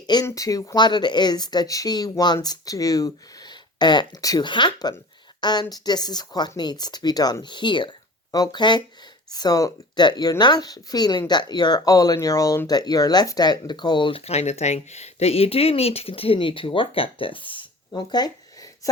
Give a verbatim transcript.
into what it is that she wants to uh, to happen, and this is what needs to be done here. Okay, so that you're not feeling that you're all on your own, that you're left out in the cold kind of thing, that you do need to continue to work at this. Okay,